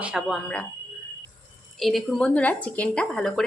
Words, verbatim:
বসাবো আমরা। এই দেখুন বন্ধুরা, চিকেনটা ভালো করে